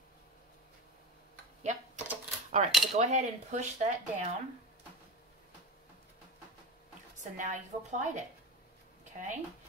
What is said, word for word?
Yep. All right, so go ahead and push that down. So now you've applied it. Okay.